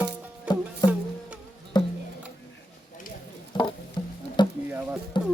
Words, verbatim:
কি আবার